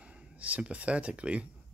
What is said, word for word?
sympathetically